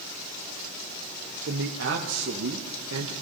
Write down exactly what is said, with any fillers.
in the absolute and